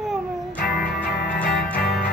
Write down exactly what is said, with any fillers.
(no speech)